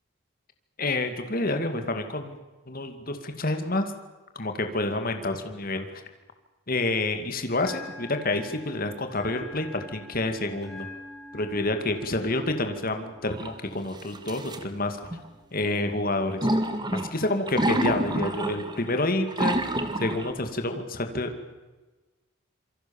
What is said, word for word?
Eh, yo creería que pues también con unos dos fichajes más, como que pueden aumentar su nivel. Eh, y si lo hacen, yo diría que ahí sí pelearán contra River Plate para quien quede de segundo. Pero yo diría que pues, el River Plate también se va a montar como que con otros dos o tres más eh, jugadores. Así que está como que peleado, diría yo. El primero Inter, segundo, tercero,